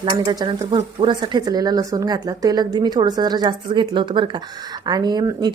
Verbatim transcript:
आणि त्याच्यानंतर भरपूर असा ठेचलेला लसूण घातला. तेल अगदी मी थोडंसं जरा जास्तच घेतलं होतं बरं का. आणि